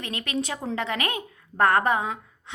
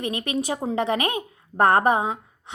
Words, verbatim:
వినిపించకుండగానే బాబా